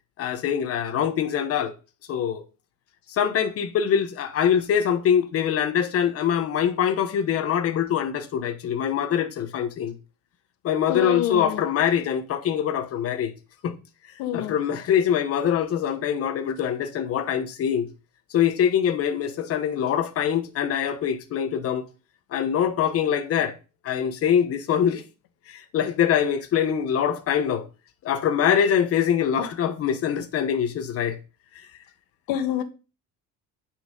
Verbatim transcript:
uh, saying uh, wrong things and all. So sometimes people will, I will say something, they will understand. I mean, my point of view, they are not able to understood actually. My mother itself, I'm saying. My mother also after Hmm. marriage, I'm talking about after marriage. After Hmm. marriage, my mother also sometimes not able to understand what I'm saying. So he's taking a mi- misunderstanding a lot of times, and I have to explain to them. I'm not talking like that. I'm saying this only like that. I'm explaining a lot of time now. After marriage, I'm facing a lot of misunderstanding issues, right?